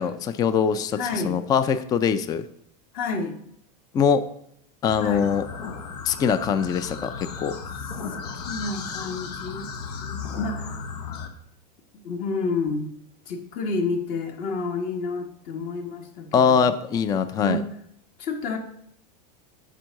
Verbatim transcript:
先ほどおっしゃってたはいそのパーフェクトデイズはいも、あはいの、好きな感じでしたか、結構。好きな感じ。まあ、うん、じっくり見て、ああ、いいなって思いましたけああ、ど、やっぱいいな、はい。うん、ちょっとあ